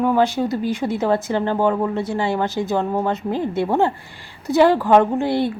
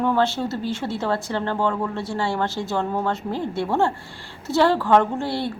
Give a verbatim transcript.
জন্ম মাসেও তো বিষও দিতে পারছিলাম না, বর বললো যে না এ মাসে জন্ম মাস মেয়ে দেবো না। তো যাই হোক ঘরগুলো এই